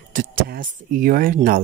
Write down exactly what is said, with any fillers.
to test your knowledge.